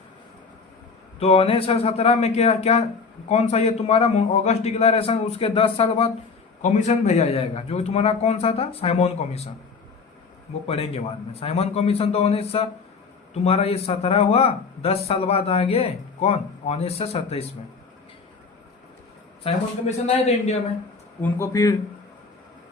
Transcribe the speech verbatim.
तो उन्नीस सौ सत्रह में क्या क्या कौन सा ये तुम्हारा अगस्त डिक्लेरेशन, उसके दस साल बाद कमीशन भेजा जाएगा, जो तुम्हारा कौन सा था, साइमन कमीशन, वो पढ़ेंगे बाद में। साइमन कमीशन तो उन्नीस सौ तुम्हारा ये सत्रह हुआ, दस साल बाद आगे कौन, उन्नीस सौ सत्ताईस में साइमन कमीशन आए थे इंडिया में। उनको फिर